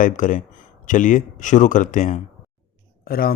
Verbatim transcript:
Subscribe करें। चलिए शुरू करते हैं। राम